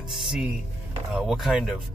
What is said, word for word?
see uh, what kind of